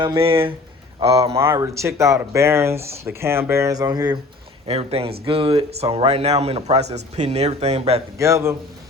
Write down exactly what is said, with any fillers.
I'm in. Um, I already checked out the bearings, the cam bearings on here. Everything's good. So right now I'm in the process of putting everything back together.